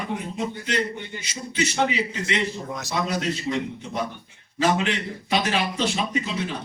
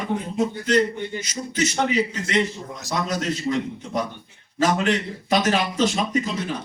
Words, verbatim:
আগামী মুহূর্তে শক্তিশালী একটি দেশ বাংলাদেশ গড়ে তুলতে পারে, না হলে তাদের আত্মশান্তি পাবে না।